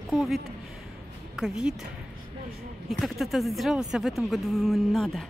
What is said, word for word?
ковид, ковид. И как-то задержалась, а в этом году ему надо.